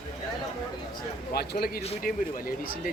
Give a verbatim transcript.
വാച്ചുകളൊക്കെ ഇരുന്നൂറ്റി അമ്പത് രൂപ ലേഡീസിൻ്റെ